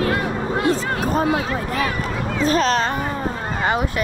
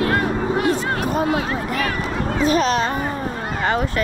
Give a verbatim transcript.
He's gone like my dad. I wish I